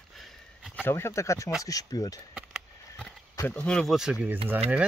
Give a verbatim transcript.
Ich glaube, ich habe da gerade schon was gespürt. Könnte auch nur eine Wurzel gewesen sein. Wir werden